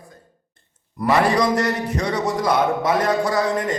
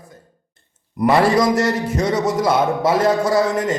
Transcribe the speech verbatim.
মানিকগঞ্জের ঘিওর উপজেলার বালিয়াখড়া ইউনিয়নে